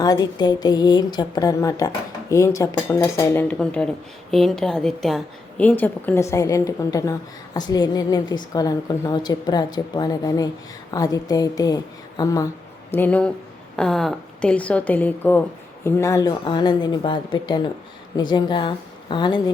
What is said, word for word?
ఆదిత్య అయితే ఏం చెప్పడనమాట. ఏం చెప్పకుండా సైలెంట్గా ఉంటాడు. ఏంటి ఆదిత్య ఏం చెప్పకుండా సైలెంట్గా ఉంటున్నావు, అసలు ఏ నిర్ణయం తీసుకోవాలనుకుంటున్నావు చెప్పురా చెప్పు అనగానే ఆదిత్య అయితే అమ్మ నేను తెలుసో తెలియకో ఇన్నాళ్ళు ఆనందిని బాధ పెట్టాను. నిజంగా ఆనందిని